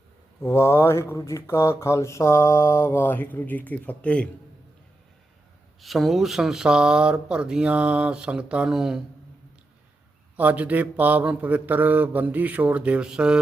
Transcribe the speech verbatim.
ਵਾਹਿਗੁਰੂ ਜੀ ਕਾ ਖਾਲਸਾ ਵਾਹਿਗੁਰੂ ਜੀ ਕੀ ਫਤਿਹ। ਸਮੂਹ ਸੰਸਾਰ ਭਰ ਦੀਆਂ ਸੰਗਤਾਂ ਨੂੰ ਅੱਜ ਦੇ ਪਾਵਨ ਪਵਿੱਤਰ ਬੰਦੀ ਛੋੜ ਦਿਵਸ